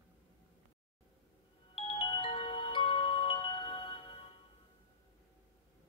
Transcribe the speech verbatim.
(no speech)